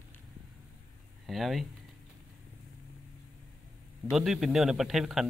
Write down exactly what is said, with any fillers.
है भाई दुध भी पींदे होने पट्ठे भी खाने